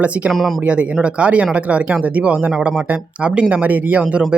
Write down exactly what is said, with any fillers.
இவ்வளோ சீக்கிரம்லாம் முடியாது, என்னோட காரியம் நடக்கிற வரைக்கும் அந்த தீபா வந்து நான் விட மாட்டேன் அப்படிங்கிற மாதிரி ரியா வந்து ரொம்ப